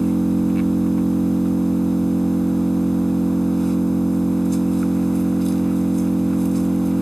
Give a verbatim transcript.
(no speech)